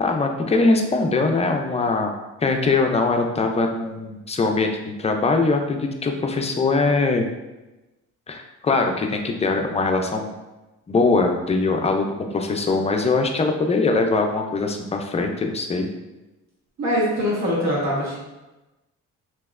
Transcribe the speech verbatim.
Ah, mano, porque ele respondeu, né? Uma, quer queira ou não, ela estava no seu ambiente de trabalho e eu acredito que o professor é, claro, que tem que ter uma relação boa de aluno com professor, mas eu acho que ela poderia levar alguma coisa assim para frente, eu não sei. Mas tu não falou que ela tava.